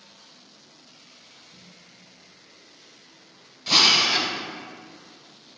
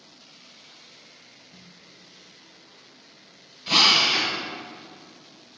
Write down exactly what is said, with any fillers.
(no speech)